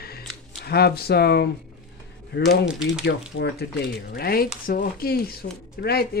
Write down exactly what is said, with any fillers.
have some long video for today, right? So okay, so right,